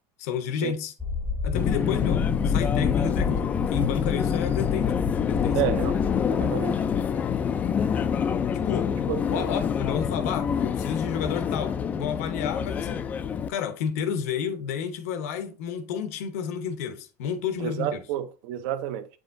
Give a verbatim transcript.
São os dirigentes. Até porque depois, meu, É, sai pra, técnico e pra, técnico. Quem banca isso é a presidente. Presidência. É, é, pra, Tipo, ó, ó, vamos falar, precisa de jogador tal. Vão avaliar. Mas, assim, cara, o Quinteiros veio, daí a gente foi lá e montou um time pensando no Quinteiros. Montou o time pensando no Quinteiros. Exato, pô, exatamente.